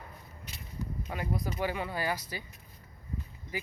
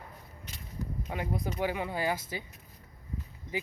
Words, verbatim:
অনেক বছর পরে মনে হয় আসছে।